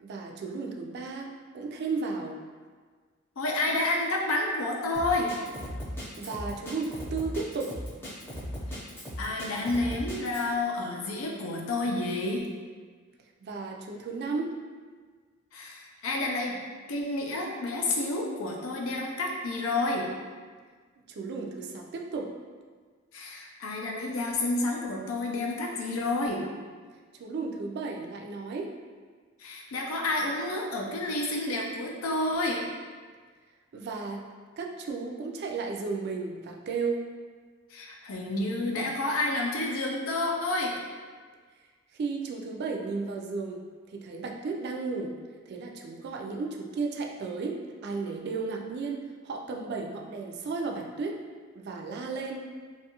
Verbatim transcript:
và chú lùn thứ ba cũng thêm vào: Hỏi ai đã ăn cắp bánh của tôi? Và chú lùn thứ tư tiếp tục: Ai đã ném rau ở dĩa của tôi nhỉ? Và chú thứ năm: Ai đã lấy cây nĩa bé xíu của tôi đang cắt gì rồi? Chú lùn thứ sáu tiếp tục: Ai đã lấy dao xinh xắn của tôi đem cắt gì rồi? Chú lùn thứ bảy lại nói: Đã có ai uống nước ở cái ly xinh đẹp của tôi? Và các chú cũng chạy lại giường mình và kêu: Hình như đã có ai nằm trên giường tôi. Khi chú thứ bảy nhìn vào giường thì thấy Bạch Tuyết đang ngủ. Thế là chú gọi những chú kia chạy tới. Ai nấy đều ngạc nhiên. Họ cầm bảy ngọn đèn soi vào Bạch Tuyết và la lên: